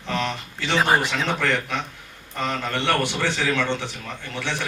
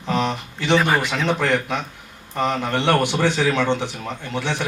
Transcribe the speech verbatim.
ಇದೊಂದು ಸಣ್ಣ ಪ್ರಯತ್ನ, ನಾವೆಲ್ಲ ಹೊಸಬರೇ ಸೇರಿ ಮಾಡುವಂಥ ಸಿನಿಮಾ. ಮೊದಲನೇ ಸರಿ